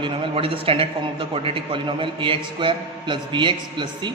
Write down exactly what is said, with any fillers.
polynomial. What is the standard form of the quadratic polynomial? Ax square plus bx plus c